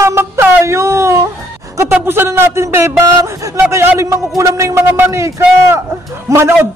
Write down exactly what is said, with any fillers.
Hamak tayo! Katapusan na natin, Bebang! Na kay Aling mangkukulam na yung mga manika! Manood